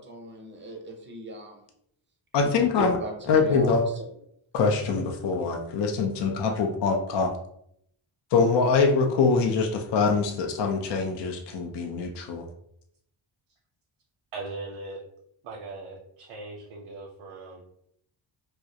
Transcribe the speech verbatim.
on if he. Um, I think I've heard that question before. I've listened to a couple podcasts. From what I recall, he just affirms that some changes can be neutral. As in, it, like a change can go from